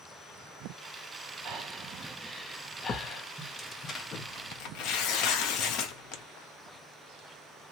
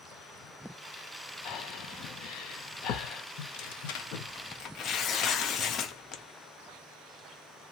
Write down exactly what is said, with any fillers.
(no speech)